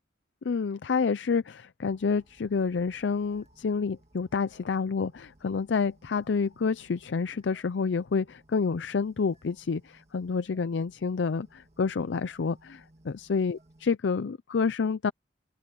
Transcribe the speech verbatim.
嗯，他也是感觉这个人生经历有大起大落，可能在他对歌曲诠释的时候也会更有深度，比起很多这个年轻的歌手来说。呃，所以这个歌声当